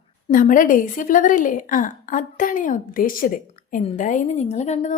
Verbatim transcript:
നമ്മുടെ Daisy flower ഇല്ലേ? ആ, അതാണ് ഞാൻ ഉദ്ദേശിച്ചത്. എന്തായിന്ന് നിങ്ങൾ കണ്ടു